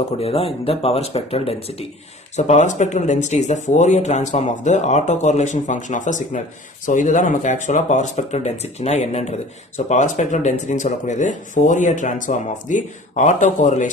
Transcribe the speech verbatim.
கூடியதான் இந்த power spectral density. So power spectral density is the Fourier transform of the autocorrelation function of a signal. So இதுதான் நமக்கு actually power spectral density na என்னன்றது. So power spectral density ன்னு சொல்லக்கூடியது Fourier transform of the autocorrelation